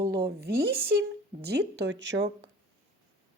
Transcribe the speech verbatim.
Було вісім діточок.